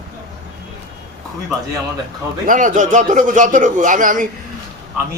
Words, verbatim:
খুবই বাজে আমার ব্যাখ্যা হবে। না না যতটুকু যতটুকু আমি আমি আমি